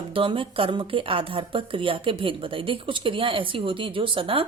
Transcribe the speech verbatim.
शब्दों में कर्म के आधार पर क्रिया के भेद बताइए। देखिए कुछ क्रियाएं ऐसी होती हैं जो सदा